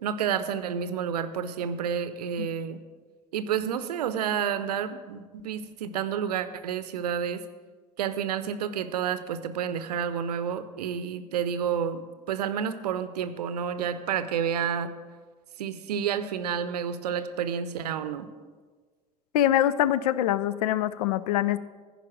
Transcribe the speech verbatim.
no quedarse en el mismo lugar por siempre. eh, y pues no sé, o sea, andar visitando lugares, ciudades, que al final siento que todas pues te pueden dejar algo nuevo y te digo, pues al menos por un tiempo, ¿no? Ya para que vea si sí al final me gustó la experiencia o no. Sí, me gusta mucho que las dos tenemos como planes